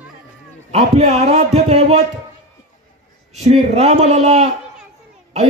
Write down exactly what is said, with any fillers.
आपले आराध्य दैवत श्री रामलला